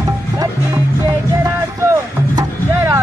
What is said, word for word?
नदीचे जरा तो जरा